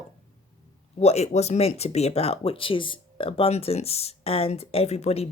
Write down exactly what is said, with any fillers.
what it was meant to be about, which is abundance and everybody